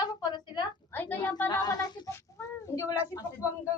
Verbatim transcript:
Ano pala sila? Ay, kaya pala wala si Pokpong. Hindi wala si Pokpong.